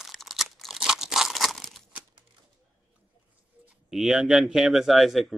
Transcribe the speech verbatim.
Young Gun Canvas Isaac